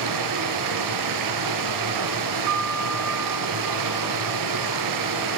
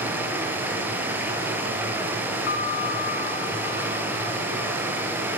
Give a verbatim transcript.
(no speech)